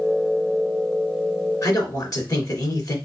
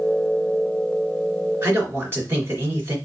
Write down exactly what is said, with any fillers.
I don't want to think that anything